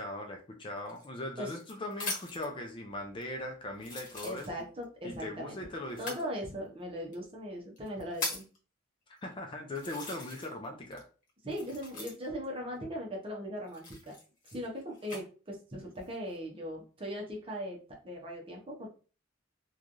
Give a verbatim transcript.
La he escuchado. O sea, entonces pues, tú también has escuchado que sin bandera, Camila y todo exacto, eso. Exacto. Y te gusta y te lo disfrutas. Todo eso me lo gusta, me disfruto y me agradezco. Entonces te gusta la música romántica. Sí, yo soy, yo, yo soy muy romántica y me encanta la música romántica. Sino que, eh, pues resulta que yo soy una chica de, de Radio Tiempo,